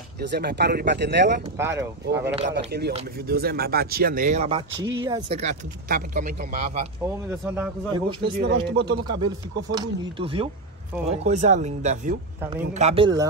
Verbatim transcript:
Deus é mais, parou de bater nela? Parou. Oh, agora parou aquele homem, viu? Deus é mais, batia nela, batia, você tudo tapa que tua mãe tomava. Ô, meu Deus, só andava com os olhos. Eu gostei desse negócio que tu botou no cabelo, ficou, foi bonito, viu? Foi. Uma coisa linda, viu? Tá lindo. Um cabelão.